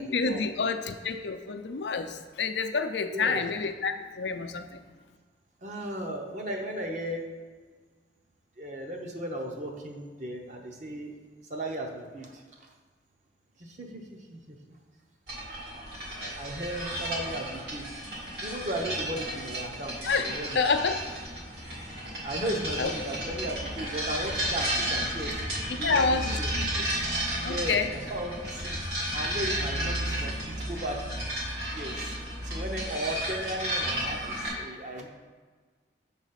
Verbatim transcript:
feel the urge to check your phone the most? Like, there's got to be a time, maybe a time frame or something. Uh, when I when I hear, uh, let me say when I was working there and they say salary has been paid. I hear salary has been paid. Even though I know the money is in my account already. I know it's my money that money has been paid, but I want to start sit and say, Yeah, I want to see. yes, Okay. I want to sit. I know it might not be small, it's over. Yes. So when I was generally when I'm at this, uh, I